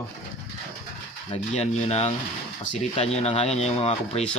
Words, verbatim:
lagyan nyo ng, pasiritan nyo ng hangin yung mga compressor.